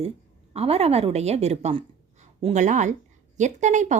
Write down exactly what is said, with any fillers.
அவரவருடைய விருப்பம். உங்களால் எத்தனை